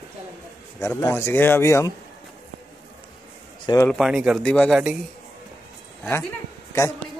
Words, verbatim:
घर पहुंच गए अभी हम। सेवल पानी कर दी बा गाड़ी की है।